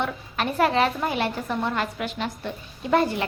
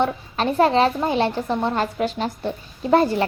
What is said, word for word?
आणि सगळ्याच महिलांच्या समोर हाच प्रश्न असतो की भाजीला